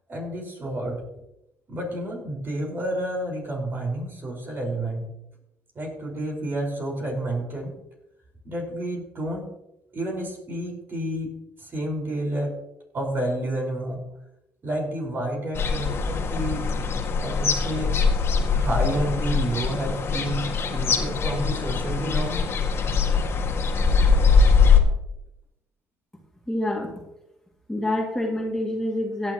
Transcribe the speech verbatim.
and this sword. But you know, they were a recombining social element. Like today, we are so fragmented that we don't even speak the same dialect of value anymore. Like the white hat, the I can say high and the low has been created from the social belonging. Yeah, that fragmentation is exactly